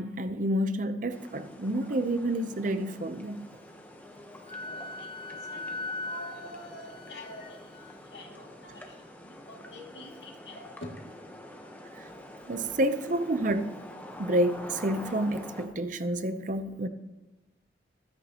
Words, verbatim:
and emotional effort. Not everyone is ready for that. Safe from heartbreak, safe from expectations, safe from